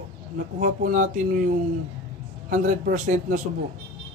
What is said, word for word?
Nakuha po natin yung one hundred percent na subo.